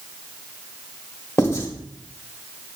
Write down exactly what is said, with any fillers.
(no speech)